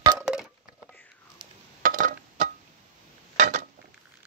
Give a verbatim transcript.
(no speech)